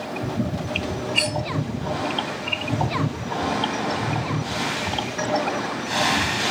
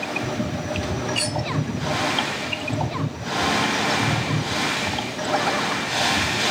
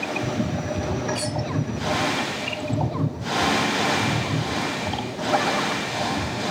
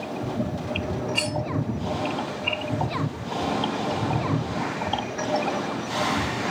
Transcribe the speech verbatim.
(no speech)